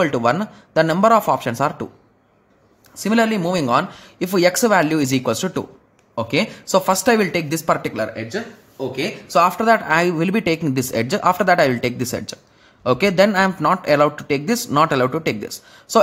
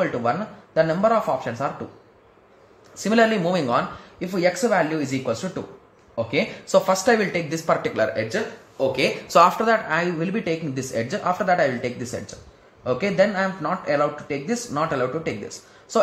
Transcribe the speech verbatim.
to one, the number of options are two. Similarly, moving on, if x value is equals to two. Okay, so first I will take this particular edge. Okay, so after that I will be taking this edge. After that I will take this edge. Okay, then I am not allowed to take this, not allowed to take this. So